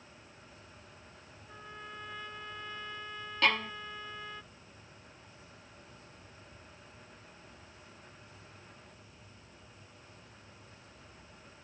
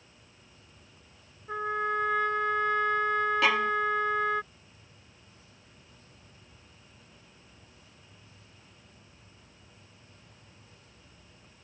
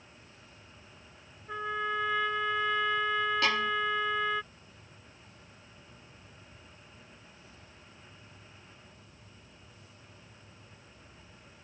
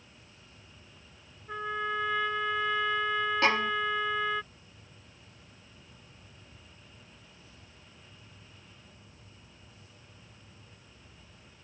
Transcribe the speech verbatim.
(no speech)